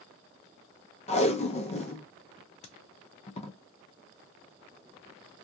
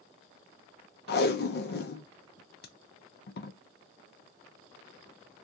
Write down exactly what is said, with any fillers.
(no speech)